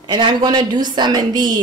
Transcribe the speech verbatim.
And I'm going to do some in these.